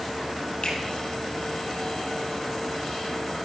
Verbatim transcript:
(no speech)